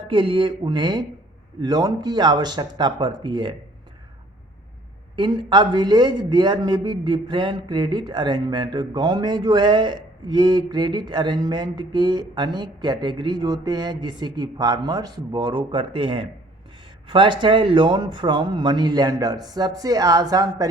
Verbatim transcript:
के लिए उन्हें लोन की आवश्यकता पड़ती है। इन अ विलेज देयर में भी डिफरेंट क्रेडिट अरेंजमेंट। गांव में जो है ये क्रेडिट अरेंजमेंट के अनेक कैटेगरीज होते हैं जिससे कि फार्मर्स बोरो करते हैं। फर्स्ट है लोन फ्रॉम मनी लैंडर। सबसे आसान तरीका